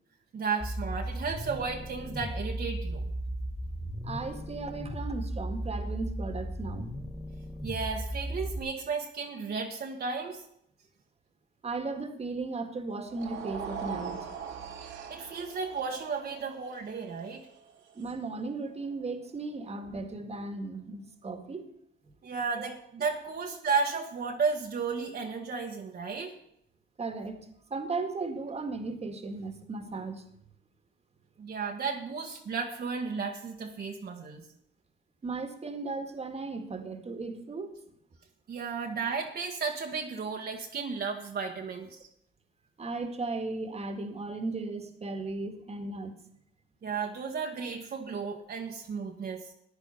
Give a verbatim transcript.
That's smart. It helps avoid things that irritate you. I stay away from strong fragrance products now. Yes, fragrance makes my skin red sometimes. I love the feeling after washing my face at night. It feels like washing away the whole day, right? My morning routine wakes me up better than this coffee. Yeah, that, that cool splash of water is really energizing, right? Correct. Sometimes I do a mini facial mas- massage. Yeah, that boosts blood flow and relaxes the face muscles. My skin dulls when I forget to eat fruits. Yeah, diet plays such a big role, like skin loves vitamins. I try adding oranges, berries, and nuts. Yeah, those are great for glow and smoothness.